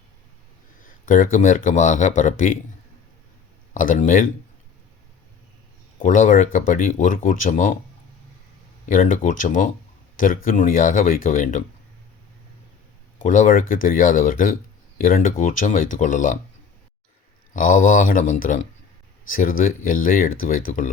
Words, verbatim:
கிழக்கு மேற்குமாக பரப்பி அதன் மேல் குலவழக்கப்படி ஒரு கூர்ச்சமோ இரண்டு கூர்ச்சமோ தெற்கு நுனியாக வைக்க வேண்டும். குலவழக்கு தெரியாதவர்கள் இரண்டு கூர்ச்சம் வைத்து கொள்ளலாம். ஆவாகன மந்திரம் சிறிது எல்லை எடுத்து வைத்துக்கொள்ளும்.